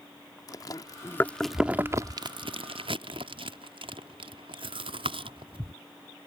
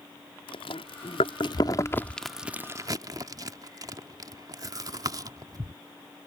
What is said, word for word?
(no speech)